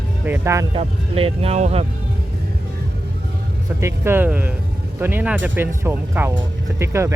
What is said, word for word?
เลดด้านกับเลดเงาครับสติ๊กเกอร์ตัวนี้น่าจะเป็นโฉมเก่าสติ๊กเกอร์